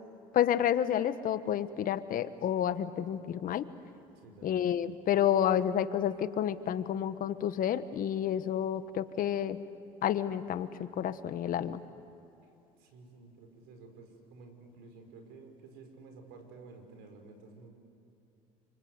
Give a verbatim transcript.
Pues en redes sociales todo puede inspirarte o hacerte sentir mal, eh, pero a veces hay cosas que conectan como con tu ser y eso creo que alimenta mucho el corazón y el alma. Sí, sí, creo que es eso, pues como en conclusión, creo que, que sí es como esa parte de, bueno, tener las metas